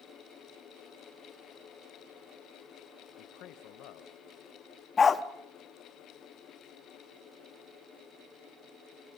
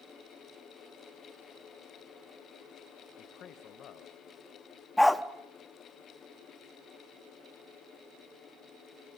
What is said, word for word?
We pray for love.